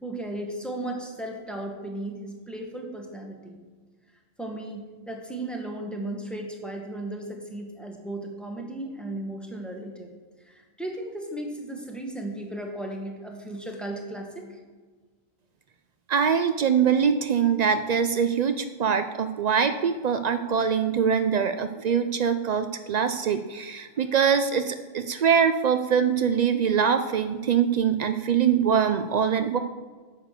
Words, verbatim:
who carried so much self doubt beneath his playful personality. For me, that scene alone demonstrates why Dhurandhar succeeds as both a comedy and an emotional narrative. Do you think this makes it the reason people are calling it a future cult classic? I genuinely think that there's a huge part of why people are calling Durandar a future cult classic because it's it's rare for a film to leave you laughing, thinking, and feeling warm all at once.